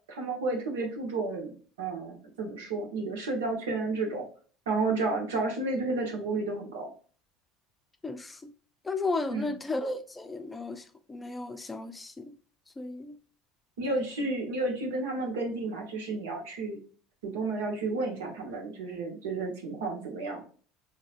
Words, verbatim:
他们会特别注重，嗯，怎么说，你的社交圈这种，然后只要只要是内推的成功率都很高。确实，但是我有内嗯，推了一些，也没有消没有消息，所以你有去你有去跟他们跟进吗？就是你要去主动的要去问一下他们，就是这个情况怎么样？